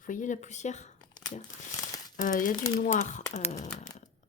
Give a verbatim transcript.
Vous voyez la poussière? Il euh, y a du noir euh,